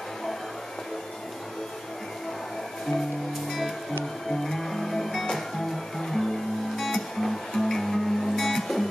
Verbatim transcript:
(no speech)